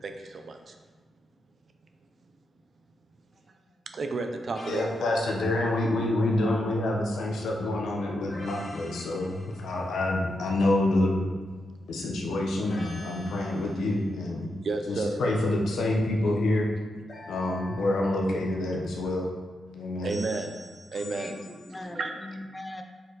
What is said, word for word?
Thank you so much. I think we're at the top of that. Yeah, Pastor Darren, we, we, we doing, we have the same stuff going on with my place, so I, I, I know the, the situation, and I'm praying with you, and yes, just sir. Pray for the same people here, um, where I'm located at as well. Amen. Amen. Amen.